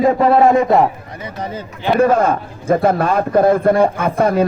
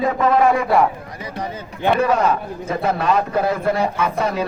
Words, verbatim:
पवार आले का? आले बघा, ज्याचा नाद करायचा नाही असा